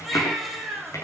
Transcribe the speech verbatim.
(no speech)